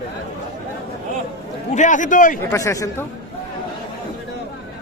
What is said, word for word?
উঠে আসি তুই এটা শেষেন তো